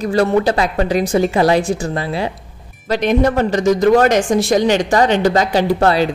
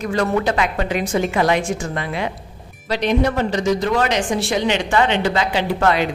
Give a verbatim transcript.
இவ்வளோ மூட்டை பேக் பண்ணுறேன்னு சொல்லி கலாய்ச்சிட்டு இருந்தாங்க. பட் என்ன பண்ணுறது, த்ரூ அவுட் எசென்ஷியல்னு எடுத்தால் ரெண்டு பேக் கண்டிப்பாக ஆகிடுது.